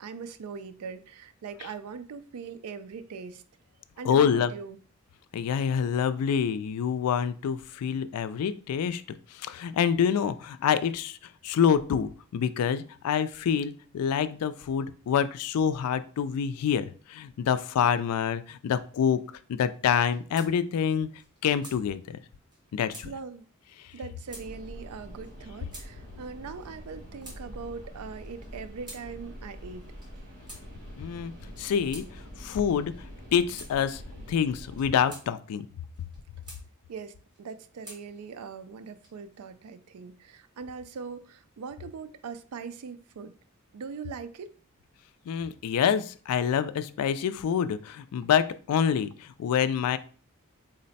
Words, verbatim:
I'm a slow eater. Like, I want to feel every taste. And Oh, how about lo- you? yeah, yeah, lovely. You want to feel every taste. And do you know, I it's slow too because I feel like the food worked so hard to be here. The farmer, the cook, the time, everything came together. That's why. Wow, that's a really uh, good thought. Uh, now I will think about uh, it every time I eat. Mm, see, food teaches us things without talking. Yes, that's the really uh, wonderful thought, I think. And also, what about a spicy food? Do you like it? Mm, yes, I love spicy food, but only when my